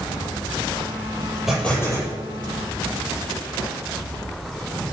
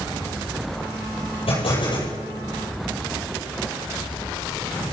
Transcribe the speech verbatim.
(no speech)